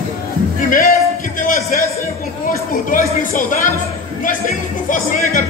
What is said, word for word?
que mesmo que teu exército seja composto por dois mil soldados, nós temos por façanha,